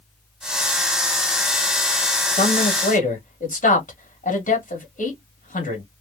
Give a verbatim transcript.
Some minutes later, it stopped at a depth of eight hundred